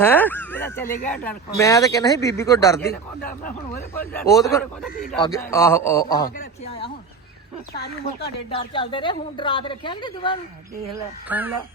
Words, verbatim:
ਹੈ ਚਲੇ ਗਿਆ ਡਰ ਕੋ ਮੈਂ ਤਾਂ ਕਹਿੰਦਾ ਸੀ ਬੀਬੀ ਕੋ ਡਰਦੀ ਹੁਣ ਉਹਦੇ ਕੋਲ ਡਰ ਉਹਦੇ ਕੋਲ ਅੱਗੇ ਆਹੋ ਆਹੋ ਰੱਖਿਆ ਆ ਹੁਣ ਸਾਰੀ ਉਮਰ ਤੁਹਾਡੇ ਡਰ ਚੱਲਦੇ ਰਹੇ ਹੁਣ ਡਰਾ ਕੇ ਰੱਖਿਆ ਨਹੀਂ ਦੁਬਾਰਾ ਦੇਖ ਲੈ ਸੁਣ ਲੈ